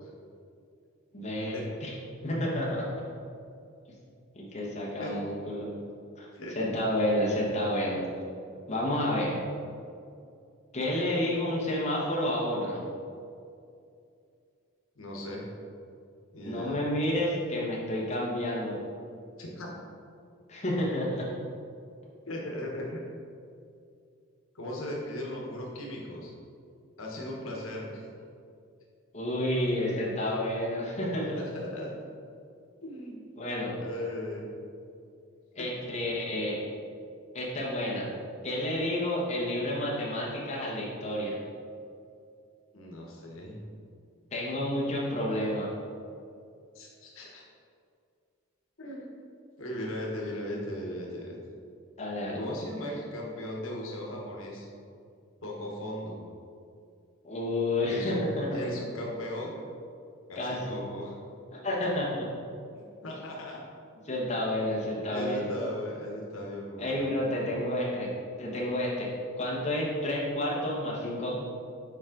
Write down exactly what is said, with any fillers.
Ver. Y que saca músculo. Sí. Esa está buena, esa está buena. Vamos a ver. ¿Qué le dijo un semáforo a otro? No sé, ni No idea. me mires que me estoy cambiando. ¿Cómo se despidieron los puros químicos? Ha sido un placer. Uy, ese está bueno. Bueno, Eh, este, esta es buena. ¿Qué le dijo el libro de matemáticas a la historia? no sé. Tengo muchos problemas. Uy, mira este, mira este, mira este, mira este. Dale, dale. ¿Cómo se llama el campeón de buceo japonés? Tocó fondo. Uy, Y el, sub- y el subcampeón casi casi. tocó. Ese está bueno, ese está Ese bueno. está, bu- ese está bien Ey, bueno. bro, te tengo este, te tengo este. ¿Cuánto es tres cuartos más cinco